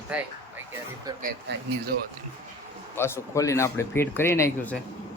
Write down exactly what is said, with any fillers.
થાય બાકી આ રિપેર કાંઈ થાય નહીં. જોવો પાછું ખોલીને આપણે ફિટ કરી નાખ્યું છે.